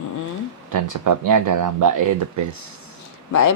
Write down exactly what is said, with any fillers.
Mm-hmm. Dan sebabnya adalah Mbak E the best. Mbak E